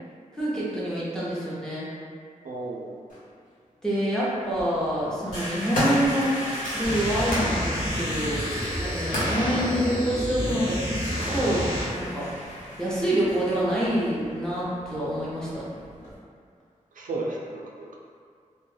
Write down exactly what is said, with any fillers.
プーケットには行ったんですよね。で、やっぱその日本のルールはあるんですけど、日本の旅行しようと思って結構安い旅行ではないなとは思いました。そうですね。